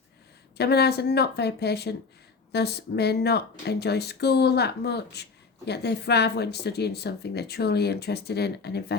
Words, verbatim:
Geminis are not very patient, thus may not enjoy school that much, yet they thrive when studying something they're truly interested in and invest